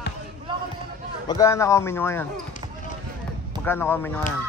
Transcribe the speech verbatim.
Magkano na kami nyo ngayon? Magkano kami nyo ngayon?